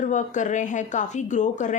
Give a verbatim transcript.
Work कर रहे हैं, काफ़ी ग्रो कर रहे हैं।